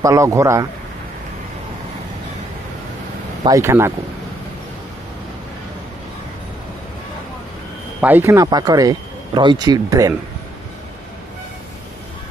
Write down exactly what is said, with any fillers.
पाल घोड़ा पाइखाना को पाइखाना पाखरे रही ड्रेन।